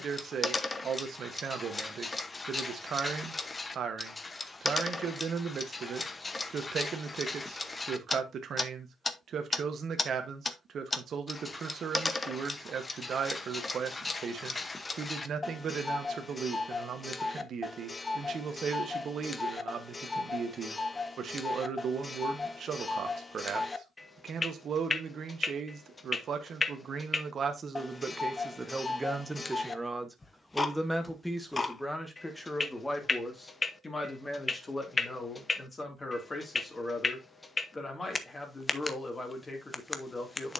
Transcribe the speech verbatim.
dare say all this may sound romantic, but it is tiring, tiring, tiring to have been in the midst of it, to have taken the tickets, to have caught the trains, to have chosen the cabins, to have consulted the purser and the stewards as to diet for the quiet patient, who did nothing but announce her belief in an omnipotent deity, then she will say that she believes in an omnipotent deity, or she will utter the one word, shuttlecocks, perhaps. The candles glowed in the green shades, the reflections were green in the glasses of the bookcases that held guns and fishing rods. Over the mantelpiece was the brownish picture of the white horse. She might have managed to let me know, in some periphrasis or other, that I might have the girl if I would take her to Philadelphia